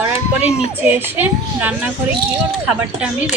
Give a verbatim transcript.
করার পরে নিচে এসে রান্নাঘরে গিয়ে ওর খাবারটা আমি